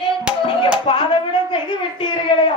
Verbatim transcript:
நீங்க பாதை விட செய்து விட்டீர்களே